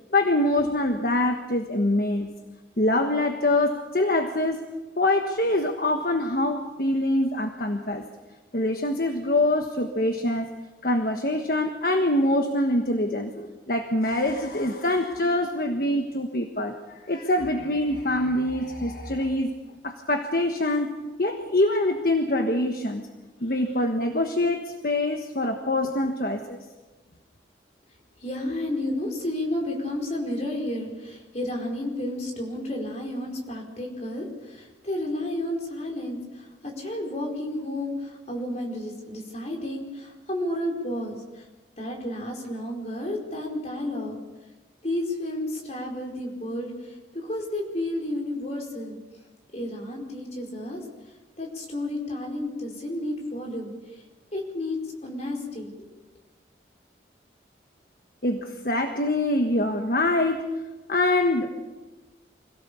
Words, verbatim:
But emotional depth is immense. Love letters still exist. Poetry is often how feelings are confessed. Relationships grow through patience, conversation, and emotional intelligence. Like marriage isn't just between two people, it's a between families, histories, expectations, yet even within traditions. People negotiate space for a personal choices. Yeah, and you know, cinema becomes a mirror here. Iranian films don't rely on spectacle, they rely on silence. A child walking home, a woman des- deciding, a moral pause that lasts longer than dialogue. These films travel the world because they feel universal. Iran teaches us that storytelling doesn't need volume, it needs honesty. Exactly, you're right. And